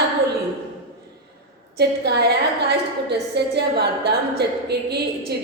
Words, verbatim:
बोली, चटकाया काष्ठ कुटस्य च वार्ताम, चटके की